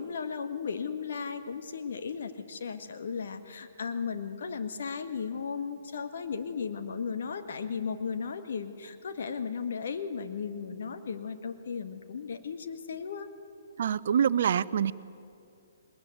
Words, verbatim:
cũng lâu lâu cũng bị lung lay, cũng suy nghĩ là thực ra sự là, ờ, mình có làm sai gì hông so với những cái gì mà mọi người nói. Tại vì một người nói thì có thể là mình hông để ý, nhưng mà nhiều người nói thì qua đôi khi là mình cũng để ý xíu xíu á. Ờ, cũng lung lạc, mình